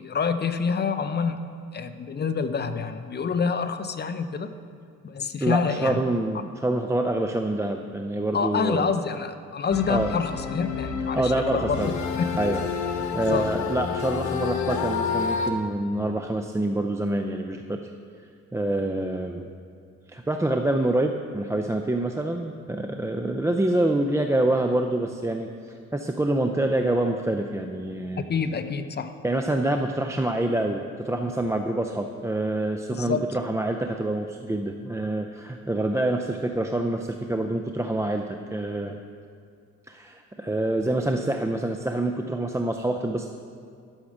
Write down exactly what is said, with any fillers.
رأيك إيه فيها عمومًا آآ بالنسبة لدهب يعني؟ بيقولوا إن هي أرخص يعني وكده، بس لأ فيها يعني شرم شرم تعتبر أغلى شوية من دهب، لإن هي آه برضه أغلى قصدي أنا أنا قصدي دهب آه. أرخص فاهم؟ يعني آه معلش هي دهب بتبقى أرخص برضه فعلًا، أيوه. بالضبط. آآ لأ شرم آخر مرة رُحتها كان مثلًا ممكن من أربع، خمس سنين برضه زمان يعني مش دلوقتي. آآ رُحت الغردقة من قريب من حوالي سنتين مثلًا، آآ لذيذة وليها جوّها برضه، بس يعني تحس كل منطقة ليها جوّها مختلف يعني أكيد، أكيد صح. يعني مثلًا دهب ما تطرحش مع عيلة أوي، تطرح مثلًا مع جروب أصحاب، آآ السخنة ممكن بالضبط. تروحها مع عيلتك هتبقى مبسوط جدًا، آآ الغردقة نفس الفكرة، شرم نفس الفكرة برضه ممكن تروحها مع عيلتك. آآ آآ زي مثلًا الساحل مثلًا، الساحل ممكن تروح مثلًا مع أصحابك تتبسط.